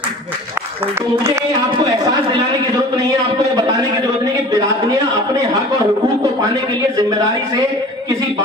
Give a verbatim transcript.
तो मुझे आपको एहसास दिलाने की जरूरत नहीं है, आपको ये बताने की जरूरत नहीं कि बिरादरियां अपने हक और हुकूक को पाने के लिए जिम्मेदारी से किसी